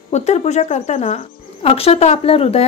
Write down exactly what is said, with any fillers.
उत्तर पूजा करताना अक्षता आपल्या हृदयात